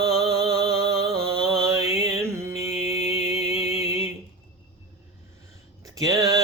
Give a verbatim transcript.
إني